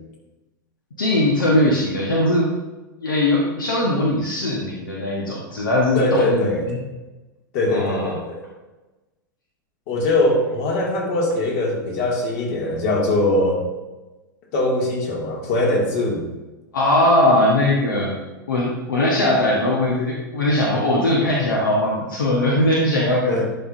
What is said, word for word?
经营策略型的，像是也有像是模拟市民的那一种，只是它是对对动物的。对对对对对哦，对，我就我好像看过有一个比较新一点的，叫做动物星球嘛，Planet Zoo。啊，那个我我在下载的时候，我一直我在想说，哦，这个看起来好像蛮不错的，有点想要